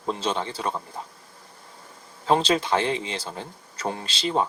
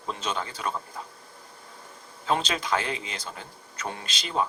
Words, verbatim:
온전하게 들어갑니다. 형질 다에 의해서는 종 C와